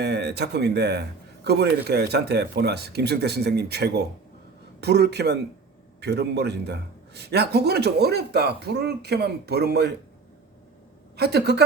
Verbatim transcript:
작품인데 그분이 이렇게 저한테 보내왔어요. 김성태 선생님 최고. 불을 켜면 별은 멀어진다. 야, 그거는 좀 어렵다. 불을 켜면 별은 멀. 하여튼 그